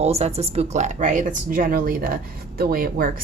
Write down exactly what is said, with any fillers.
That's a spooklet, right? That's generally the, the way it works.